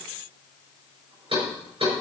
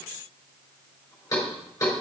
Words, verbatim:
(no speech)